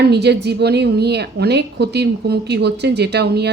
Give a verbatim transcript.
নিজের জীবনে উনি অনেক ক্ষতির মুখোমুখি হচ্ছেন, যেটা উনি